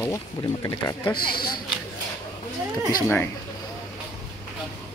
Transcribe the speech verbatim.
bawah, boleh makan dekat atas tepi sungai.